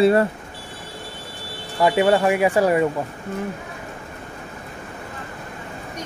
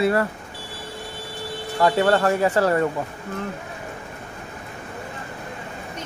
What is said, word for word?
आटे वाला खा के कैसा लग रहा है ऊपर?